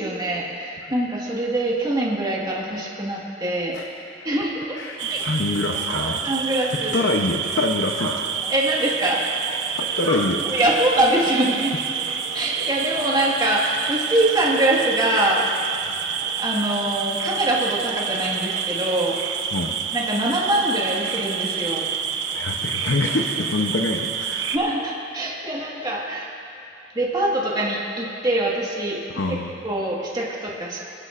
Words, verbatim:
よね。なんかそれで去年ぐらいから欲しくなって。サングラスか。サングラス。あったらいいよ、サングラス。え、何ですか。あったらいいよ。いや、そうなんですよね。いや、でもなんか欲しいサングラスが。あのカメラほど高くないんですけど、うん、なんかななまんぐらいするんですよ。そんな高いの？でなんかデパートとかに行って私、うん、結構試着とかして。